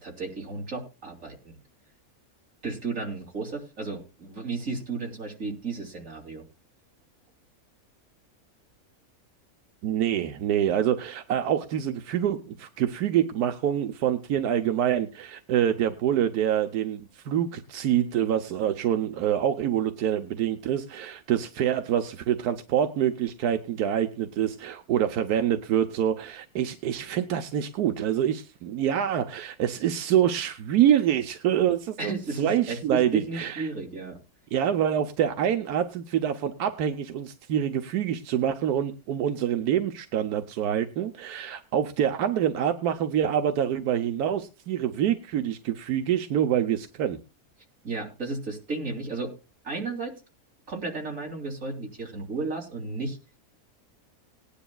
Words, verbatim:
tatsächlich auch einen Job arbeiten. Bist du dann ein großer, also wie siehst du denn zum Beispiel dieses Szenario? Nee, nee, also äh, auch diese Gefüge, Gefügigmachung von Tieren allgemein, äh, der Bulle, der den Flug zieht, äh, was äh, schon äh, auch evolutionär bedingt ist, das Pferd, was für Transportmöglichkeiten geeignet ist oder verwendet wird, so, ich, ich finde das nicht gut. Also ich, ja, es ist so schwierig, es ist so Es ist, es ist ein zweischneidig. bisschen schwierig, ja. Ja, weil auf der einen Art sind wir davon abhängig, uns Tiere gefügig zu machen und um unseren Lebensstandard zu halten. Auf der anderen Art machen wir aber darüber hinaus Tiere willkürlich gefügig, nur weil wir es können. Ja, das ist das Ding nämlich. Also einerseits komplett deiner Meinung, wir sollten die Tiere in Ruhe lassen und nicht